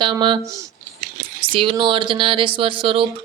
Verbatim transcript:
સપ્તાહમાં શિવનું અર્ધનારીશ્વર સ્વરૂપ